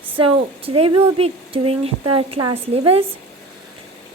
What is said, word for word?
So today we will be doing third class levers.